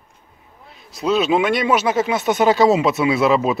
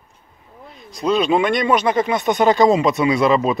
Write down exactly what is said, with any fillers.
Слышь, ну на ней можно как на сто сороковом, пацаны, заработать.